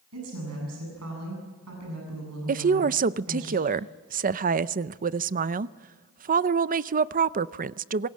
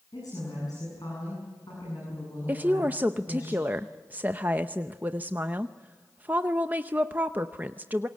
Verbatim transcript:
It's no matter, said Polly, hopping up a little. If you are so particular, said Hyacinth with a smile, Father will make you a proper prince directly.